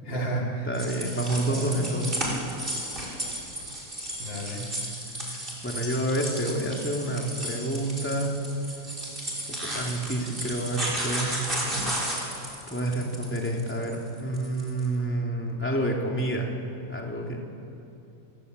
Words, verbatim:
Está bien, vamos todos entonces. Dale. Bueno, yo a ver, te voy a hacer una pregunta un poco tan difícil, creo que puedes responder esta. A ver, mmm, algo de comida, algo que